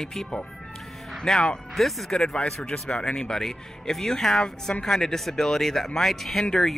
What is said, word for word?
people. Now, this is good advice for just about anybody. If you have some kind of disability that might hinder